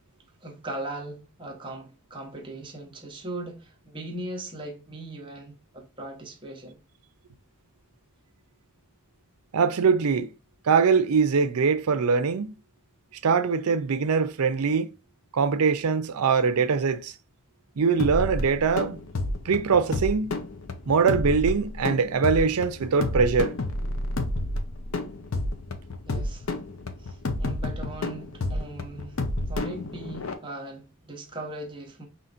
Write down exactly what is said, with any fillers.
A Kalal uh, com- competition should beginners like me even a participation. Absolutely. Kaggle is a great for learning. Start with a beginner friendly computations or datasets. You will learn data pre-processing, model building and evaluations without pressure. Yes. Mm, but I want um, for me be uh, discourage if